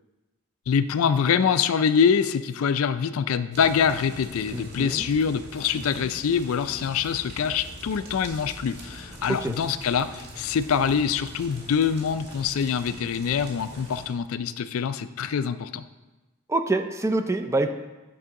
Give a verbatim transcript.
Les points vraiment à surveiller, c'est qu'il faut agir vite en cas de bagarre répétée, de OK. blessures, de poursuites agressives, ou alors si un chat se cache tout le temps et ne mange plus. Alors OK. dans ce cas-là, sépare-les et surtout demande conseil à un vétérinaire ou un comportementaliste félin, c'est très important. OK, c'est noté. Bah,